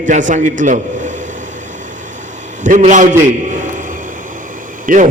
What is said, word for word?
त्या सांगितलं भीमरावजी